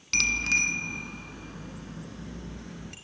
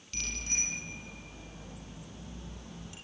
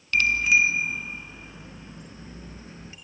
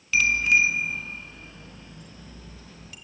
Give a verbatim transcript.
(no speech)